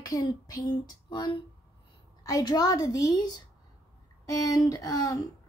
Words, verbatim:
can paint one. I drawed these, and um,